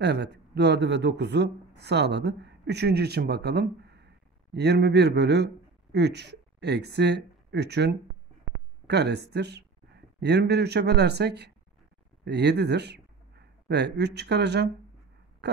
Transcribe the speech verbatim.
Evet, dördü ve dokuzu sağladı. Üçüncü için bakalım. yirmi bir bölü üç eksi üçün karesidir. yirmi biri üçe bölersek yedidir. Ve üç çıkaracağım.